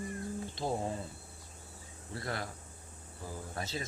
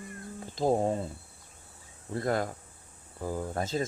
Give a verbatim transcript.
보통 우리가 그 난실에